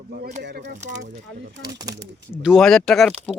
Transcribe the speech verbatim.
দু হাজার টাকার পুকুর